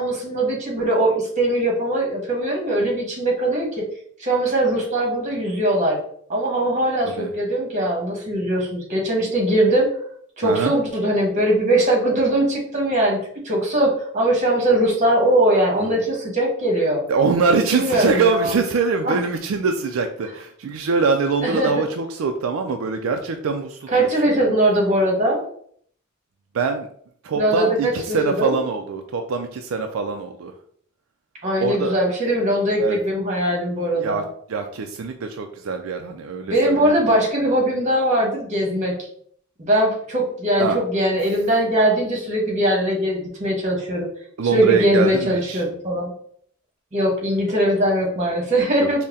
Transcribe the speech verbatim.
Isınmadığı için böyle o isteğimi yapama yapamıyorum ya, öyle bir içimde kalıyor ki. Şu an mesela Ruslar burada yüzüyorlar. Ama hava hala soğuk ya, diyorum ki ya nasıl yüzüyorsunuz? Geçen işte girdim. Çok Aha. soğuktu, hani böyle bir beş dakika durdum çıktım yani. Çünkü çok soğuk. Ama şu an mesela Ruslar o yani onlar için sıcak geliyor. Ya onlar için sıcak ama bir şey söyleyeyim benim için de sıcaktı. Çünkü şöyle hani Londra'da hava çok soğuk, tamam mı? Böyle gerçekten buz tutuyor. Kaç yıl yaşadın orada bu arada? Ben toplam iki sene falan oldu. Toplam iki sene falan oldu. Ay ne güzel bir şey değil mi? Londra'ya gitmek evet. benim hayalim bu arada. Ya, ya kesinlikle çok güzel bir yer hani öyle. Benim bu arada başka bir hobim daha vardır, gezmek. Ben çok yani ha. çok yani elimden geldiğince sürekli bir yerlere gitmeye çalışıyorum. Londra'ya sürekli gezmeye çalışıyorum falan. Yok, İngiltere vizem yok maalesef.